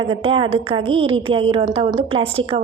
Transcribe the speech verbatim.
ಆಗುತ್ತೆ. ಅದಕ್ಕಾಗಿ ಈ ರೀತಿಯಾಗಿರುವಂಥ ಒಂದು ಪ್ಲಾಸ್ಟಿಕ್